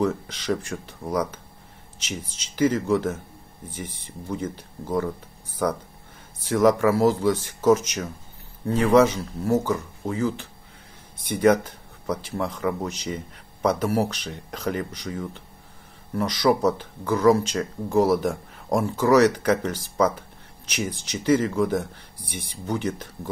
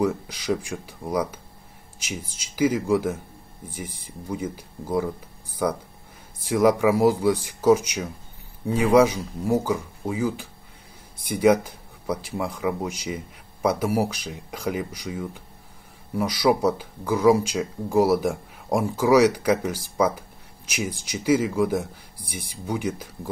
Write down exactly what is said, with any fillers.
Шепчут Влад. Через четыре года здесь будет город-сад. Села промозглась корчью, не важен мокр уют. Сидят в потьмах рабочие, подмокшие хлеб жуют. Но шепот громче голода, он кроет капель спад. Через четыре года здесь будет город.